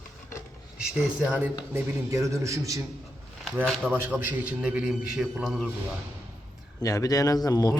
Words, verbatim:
İşte ise hani ne bileyim geri dönüşüm için veyahut da başka bir şey için ne bileyim bir şey kullanılır bunlar. Ya bir de en azından motor